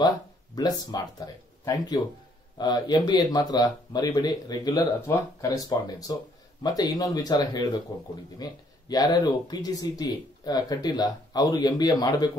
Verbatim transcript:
Bless ಮಾಡ್ತಾರೆ. Thank you. M B ಎದ್ ಮಾತ್ರ ಮರಿಬೇಡಿ, ರೆಗ್ಯುಲರ್ ಅಥವಾ ಕರೆಸ್ಪಾಂಡೆನ್ಸ್. ಮತ್ತೆ ಇನ್ನೊಂದು ವಿಚಾರ ಹೇಳಬೇಕು ಅನ್ಕೊಂಡಿದ್ದೀನಿ, ಯಾರ್ಯಾರು ಪಿ ಜಿ ಸಿ ಟಿ ಕಟ್ಟಿಲ್ಲ ಅವರು ಎಂ ಬಿ ಎ ಮಾಡಬೇಕು